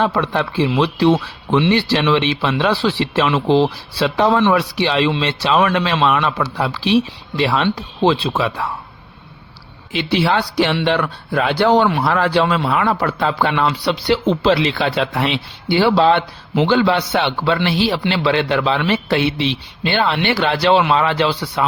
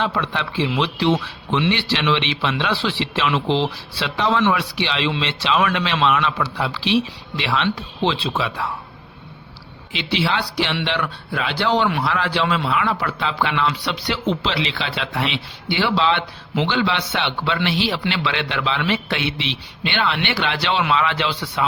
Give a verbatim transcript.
प्रताप की मृत्यु उन्नीस जनवरी पंद्रह सौ सत्तावन को सत्तावन वर्ष की आयु में चावंड में महाराणा प्रताप की देहांत हो चुका था। इतिहास के अंदर राजाओं और महाराजाओं में महाराणा प्रताप का नाम सबसे ऊपर लिखा जाता है। यह बात मुगल बादशाह अकबर ने ही अपने बड़े दरबार में कही थी। मेरा अनेक राजाओं और महाराजाओं से